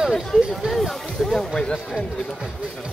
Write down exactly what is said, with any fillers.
这边我也在看这个。